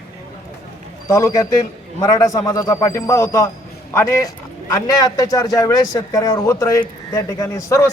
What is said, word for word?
तालुक्यातील मराठा समाजाचा पाठिंबा होता आणि अन्याय अत्याचार ज्या वेळेस शेतकऱ्यावर होत राहील त्या ठिकाणी सर्व